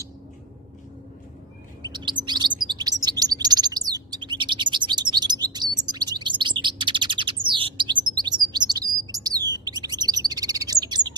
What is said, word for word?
(no speech)